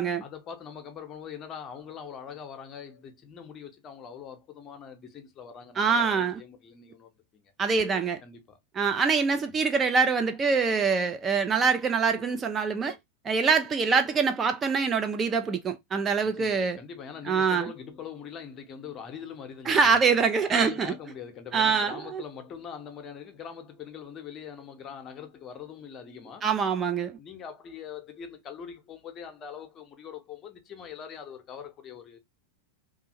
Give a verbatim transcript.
ங்க. அத பார்த்து நம்ம கம்பேர் பண்ணும்போது, என்னடா அவங்கலாம் அவ்வளோ அழகா வராங்க. இந்த சின்ன முடி வச்சுட்டு அவங்க அவ்வளோ அற்புதமான டிசைன்ஸ்ல வராங்க. ஆ. நம்மளால அத செய்ய முடியலன்னு நீங்க உணர்ந்திருப்பீங்க. அதேதாங்க. கண்டிப்பா. ஆ ஆனா என்ன சுத்தி இருக்கிற எல்லாரும் வந்துட்டு அ நல்லாருக்கு, நல்லாருக்குன்னு சொன்னாலுமே, எல்லாத்து எல்லாத்துக்கும் என்ன பார்த்தோன்னா என்னோட முடி தான் பிடிக்கும். அந்த அளவுக்கு நிச்சயமா. கண்டிப்பா. ஏன்னா ஆ. நீங்க சொல்ற அளவுக்கு இடுப்பளவு முடிலாம் இன்றைக்கு வந்து ஒரு அரிதிலும் அரிதுங்க. அதேதாங்க. யாராலயும் பார்க்க முடியாது. கண்டிப்பா. ஆ. ஏன்னா கிராமத்தில மட்டும் தான் அந்த மாரியான இருக்கு. கிராமத்து பெண்கள் வந்து வெளிய நம்ம கிரா நகரத்துக்கு வர்றதும் இல்ல அதிகமா. ஆமா, ஆமாங்க. நீங்க அப்படி திடீர்னு கல்லூரிக்கு போம்போதே அந்த அளவுக்கு முடியோட போம்போது, நிச்சயமா எல்லாரையும் அது ஒரு கவரக்கூடிய ஒரு